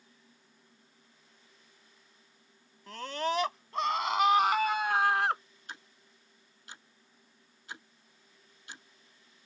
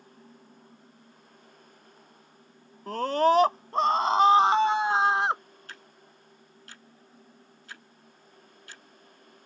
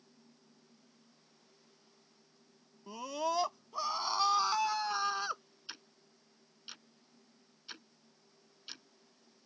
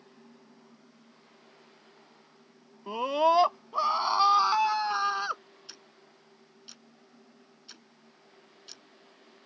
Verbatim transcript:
Oh!